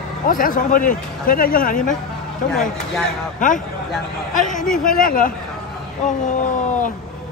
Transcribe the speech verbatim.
อ๋อแสนสองพอดีเคยได้เยอะขนาดนี้ไหมชกมวยยังครับฮะยังครับไอ้นี่ไฟแรกเหรอโอ้